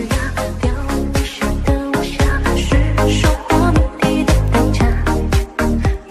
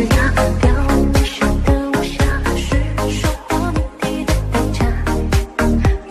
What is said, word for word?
(no speech)